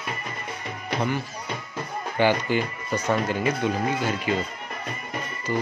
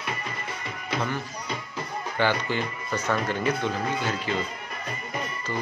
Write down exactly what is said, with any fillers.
हम रात को प्रस्थान करेंगे दुल्हन के घर की ओर। तो